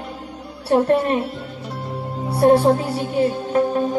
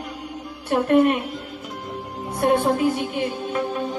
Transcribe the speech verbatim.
चलते हैं सरस्वती जी के